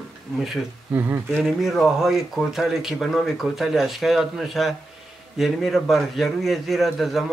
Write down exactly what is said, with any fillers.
میشد. یعنی می راه های کوتالی که به نام کوتال اشکه یاد میشه، یعنی میره برفجروی زیرا در زمان